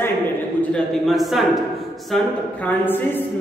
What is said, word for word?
Saint એટલે ગુજરાતીમાં સંત સંત ફ્રાન્સિસ